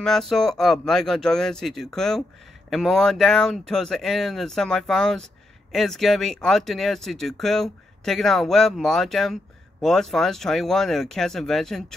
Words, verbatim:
Muscle of Michael Jordan C two Crew. And more on down towards the end of the semifinals, it's going to be Alternative C two Crew taking on Web Margin World's Finals twenty-one of Cancer Invention.